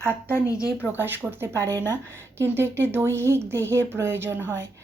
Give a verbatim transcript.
আত্মা নিজেই প্রকাশ করতে পারে না, কিন্তু একটি দৈহিক দেহের প্রয়োজন হয়।